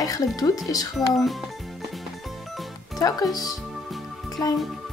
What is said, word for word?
eigenlijk doet is gewoon telkens een klein